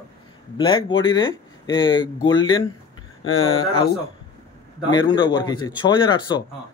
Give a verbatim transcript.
black body रे golden आउ maroon रो work है छह हजार आठ सौ